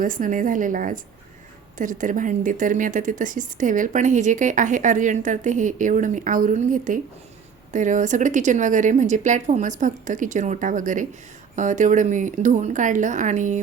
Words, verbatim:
दिवस नाही झालेला आज. तर तर भांडी तर मी आता ती तशीच ठेवेल, पण हे जे काही आहे अर्जंट तर ते हे एवढं मी आवरून घेते. तर सगळं किचन वगैरे म्हणजे प्लॅटफॉर्मच फक्त किचन ओटा वगैरे तेवढं मी धुवून काढलं आणि